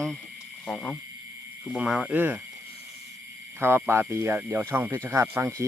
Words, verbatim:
ของเอาคือประมาณว่าเออถ้าว่าปลาตีกันเดี๋ยวช่องเพชรฆาตฟังชี